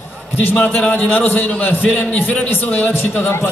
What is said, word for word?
Když máte rádi narozeninové, firemní, firemní jsou nejlepší, to tam platí.